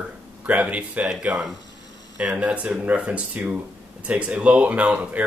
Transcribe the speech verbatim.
gravity-fed gun, and that's in reference to it takes a low amount of air